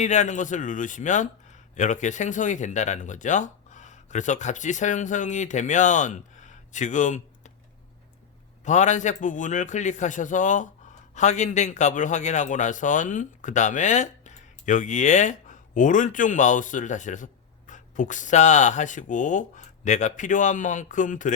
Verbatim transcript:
이라는 것을 누르시면 이렇게 생성이 된다라는 거죠. 그래서 값이 생성이 되면 지금 파란색 부분을 클릭하셔서 확인된 값을 확인하고 나선 그 다음에 여기에 오른쪽 마우스를 다시 해서 복사하시고 내가 필요한 만큼 드래그